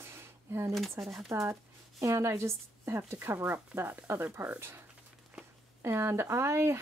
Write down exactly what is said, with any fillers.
And inside I have that. And I just have to cover up that other part. And I